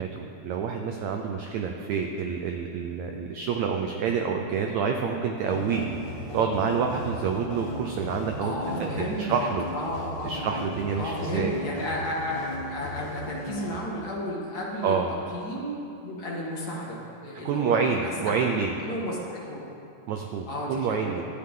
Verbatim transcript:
لو واحد مثلًا عنده مشكلة في ال ال ال الشغل أو مش قادر أو إمكانياته ضعيفة، ممكن تقويه، تقعد معاه لوحده تزود له الكورس من عندك أو أنت ت تشرح له، آه، تشرح له الدنيا ماشية آه إزاي. فهمت، يعني أ أ أ أبقى تركيزي معاهم الأول قبل آه. التقييم يبقى للمساعدة، تكون ال مُعين، مُعين أستخدمهم ليه. أكنهم مصلحتهم، مضبوط، آه تكون دي مُعين حلوة. ليه.